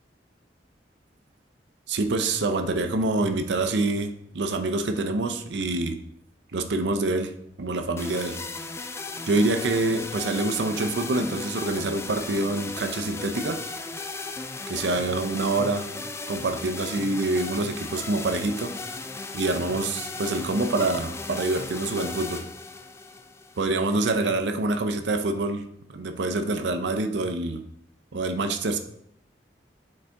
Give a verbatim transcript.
Sí, pues aguantaría como invitar así los amigos que tenemos y los primos de él, como la familia de él. Yo diría que pues a él le gusta mucho el fútbol, entonces organizar un partido en cancha sintética, que sea una hora compartiendo así, dividimos los equipos como parejito y armamos pues el combo para, para divertirnos jugando fútbol. Podríamos, no sé, regalarle como una camiseta de fútbol, de, puede ser del Real Madrid o del, o del Manchester.